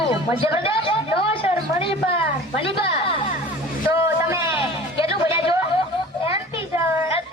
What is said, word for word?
મધ્ય પ્રદેશ? નો sir, Manipur. Manipur? તો તમે કેટલું ભણ્યા છો? MP sir.